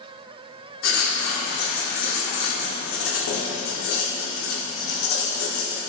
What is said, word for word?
(no speech)